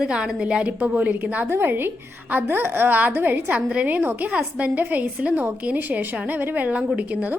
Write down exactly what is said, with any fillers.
അത് കാണുന്നില്ല, അരിപ്പ പോലെ ഇരിക്കുന്നത്. അതുവഴി അത് അതുവഴി ചന്ദ്രനെ നോക്കി ഹസ്ബൻഡിന്റെ ഫേസിൽ നോക്കിയതിന് ശേഷമാണ് ഇവർ വെള്ളം കുടിക്കുന്നതും